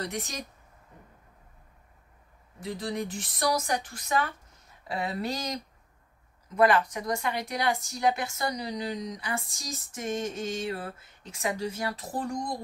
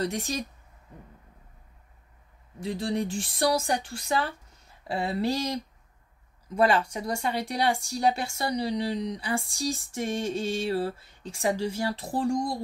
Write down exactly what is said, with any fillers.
d'essayer de donner du sens à tout ça, euh, mais voilà, ça doit s'arrêter là. Si la personne ne, ne, insiste et, et, euh, et que ça devient trop lourd,